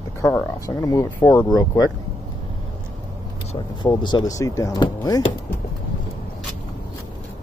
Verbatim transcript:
the car off. So I'm going to move it forward real quick so I can fold this other seat down all the way.